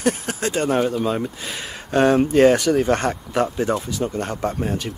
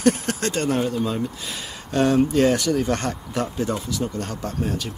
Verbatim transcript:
I don't know at the moment. Um, yeah, certainly if I hack that bit off, it's not going to have back mounting.